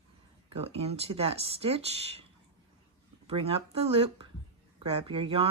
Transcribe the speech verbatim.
Go into that stitch, bring up the loop, grab your yarn,